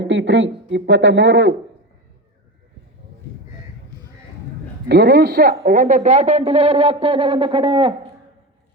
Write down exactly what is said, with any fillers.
Twenty ಇಪ್ಪತ್ತ ಮೂರು ಗಿರೀಶ್ ಒಂದು ಬ್ಯಾಟ್ ಅಂಡ್ ಡೆಲಿವರಿ ಆಗ್ತಾ ಇದೆ ಒಂದು ಕಡೆ.